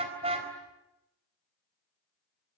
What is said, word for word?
(no speech)